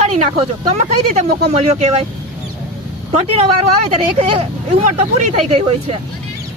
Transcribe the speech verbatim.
નાખો છો તમે કઈ રીતે મોકો મળ્યો કહેવાય? ઘટીનો વારો આવે ત્યારે એક ઉંમર તો પૂરી થઈ ગઈ હોય છે.